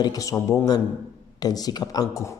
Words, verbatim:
dari kesombongan dan sikap angkuh.